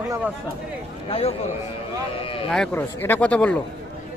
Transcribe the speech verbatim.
গায়ে ক্রস, এটা কত বললো?